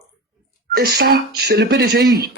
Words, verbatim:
Essa, c'est le P D G I.